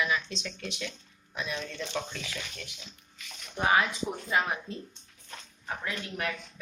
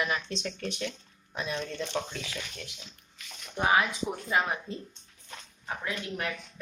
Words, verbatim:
નાખી શકીએ છીએ અને આવી રીતે પકડી શકીએ છીએ. તો આ જ કોથળામાંથી આપણે ડીમેટ